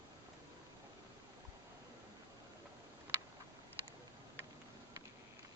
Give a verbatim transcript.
(no speech)